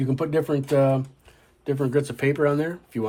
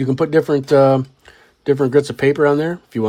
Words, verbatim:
You can put different uh, different bits of paper on there if you want.